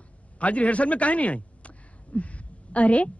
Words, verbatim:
आज रिहर्सल में काहे नहीं आई? अरे